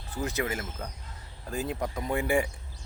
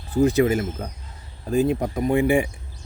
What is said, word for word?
സൂക്ഷിച്ച് എവിടെയെങ്കിലും വെക്കുക. അത് കഴിഞ്ഞ് പത്തൊമ്പതിൻ്റെ